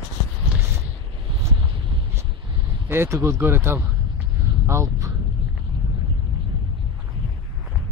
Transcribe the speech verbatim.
Ето го отгоре там, Алп.